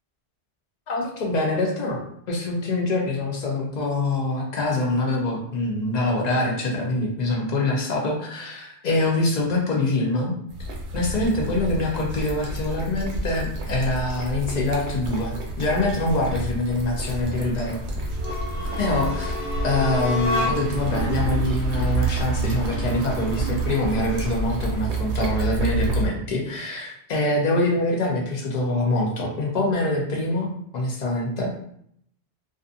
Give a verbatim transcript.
Ah, tutto bene, in realtà questi ultimi giorni sono stato un po' a casa, non avevo mm, da lavorare, eccetera, quindi mi sono un po' rilassato e ho visto un bel po' di film. Onestamente, quello che mi ha colpito particolarmente era Inside Out due. Generalmente non guardo film di animazione, a dire il vero, però ehm, ho detto vabbè, diamogli una, una chance, diciamo, perché anni fa avevo visto il primo, mi era piaciuto molto come affrontavano le armi degli argomenti. E devo dire la verità, mi è piaciuto molto, un po' meno del primo, onestamente,